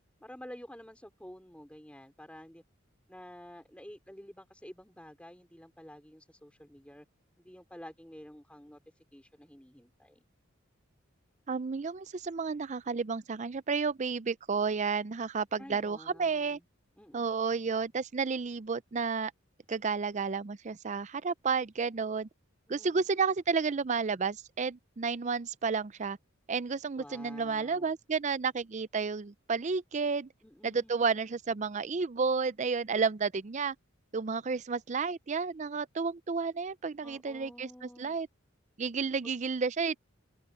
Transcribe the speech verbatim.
Para malayo ka naman sa phone mo, ganyan. Para hindi na nai nalilibang ka sa ibang bagay, hindi lang palagi yung sa social media or hindi yung palaging meron kang notification na hinihintay. Um, yung isa sa mga nakakalibang sa'kin siyempre yung baby ko, 'yan Ay, nakakapaglaro kami, wow. Mm. oo, yun. Ta's nalilibot na gagala-gala mo siya sa harapan, gano'n. Gusto-gusto niya kasi talagang lumalabas and nine months pa lang siya and gustong-gusto niyang Wow. lumalabas, gano'n. Nakikita yung paligid, Mm. natutuwa na siya sa mga ibon, ayun. Alam na din niya yung mga Christmas light, 'yan, naka tuwang-tuwa na 'yan 'pag nakita nila yung Christmas Oo. light. Gigil na gigil na siya, eh.